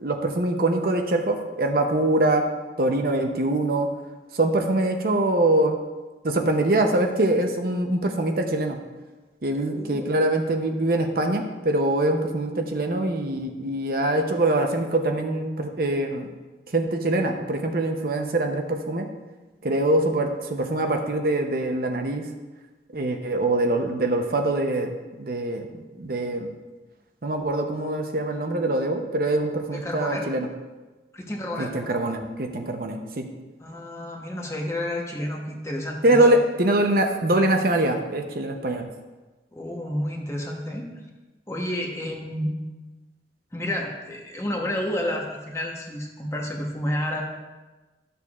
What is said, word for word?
los perfumes icónicos de Cherhoff, Herba Pura, Torino veintiuno, son perfumes hechos, te sorprendería saber que es un, un perfumista chileno, que, que claramente vive en España, pero es un perfumista chileno y, y ha hecho colaboraciones con también eh, gente chilena. Por ejemplo, el influencer Andrés Perfume creó su, su perfume a partir de, de la nariz eh, o del, del olfato de, de, de... No me acuerdo cómo se llama el nombre, te lo debo, pero es un perfumista chileno. Cristian Carbonell. Cristian Carbonell, Cristian Carbonell, sí. Ah, mira, no sabía que era chileno, qué interesante. Tiene doble, tiene doble, doble nacionalidad, es chileno-español. Oh, muy interesante. Oye, eh, mira, es una buena duda la, al final si comprarse perfumes árabes